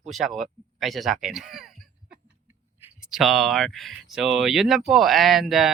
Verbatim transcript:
po siya ko kaysa sa akin. Char. So, yun lang po. And, uh,